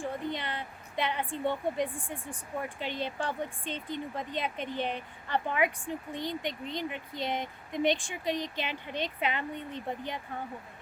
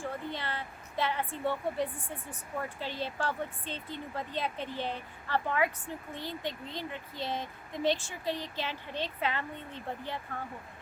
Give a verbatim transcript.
ਚਾਹੁੰਦੀ ਹਾਂ ਤਾਂ ਅਸੀਂ ਲੋਕਲ ਬਿਜ਼ਨਸਿਸ ਨੂੰ ਸਪੋਰਟ ਕਰੀਏ, ਪਬਲਿਕ ਸੇਫਟੀ ਨੂੰ ਵਧੀਆ ਕਰੀਏ, ਆ ਪਾਰਕਸ ਨੂੰ ਕਲੀਨ ਅਤੇ ਗ੍ਰੀਨ ਰੱਖੀਏ ਅਤੇ ਮੇਕ ਸ਼ੋਰ ਕਰੀਏ ਕੈਂਟ ਹਰੇਕ ਫੈਮਿਲੀ ਲਈ ਵਧੀਆ ਥਾਂ ਹੋਵੇ।